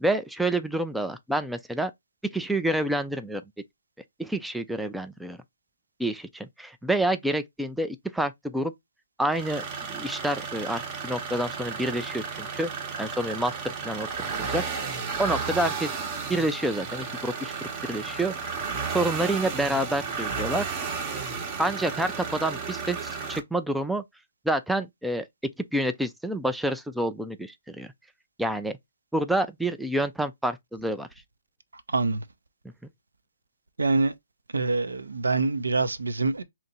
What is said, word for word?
Ve şöyle bir durum da var. Ben mesela bir kişiyi görevlendirmiyorum dediğim gibi. İki kişiyi görevlendiriyorum bir iş için. Veya gerektiğinde iki farklı grup aynı işler e, artık bir noktadan sonra birleşiyor çünkü. En son bir master plan oturtulacak. O noktada herkes birleşiyor zaten. İki grup, üç grup birleşiyor. Sorunları yine beraber çözüyorlar. Ancak her kafadan bir ses çıkma durumu zaten e, ekip yöneticisinin başarısız olduğunu gösteriyor. Yani burada bir yöntem farklılığı var. Anladım. Hı hı. Yani e, ben biraz bizim